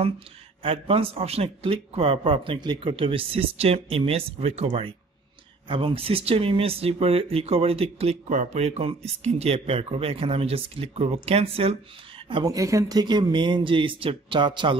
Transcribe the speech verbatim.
Advance অপশনে click করার পর আপনাকে ক্লিক করতে হবে সিস্টেম ইমেজ রিকভারি এবং সিস্টেম ইমেজ রিকভারিতে ক্লিক করার পর এরকম স্ক্রিনটি অ্যাপিয়ার করবে। এখানে আমি জাস্ট ক্লিক করব ক্যান্সেল এবং এখান থেকে মেইন যে স্টেপটা চালু